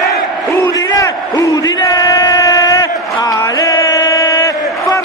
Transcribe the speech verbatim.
Udine, Udine!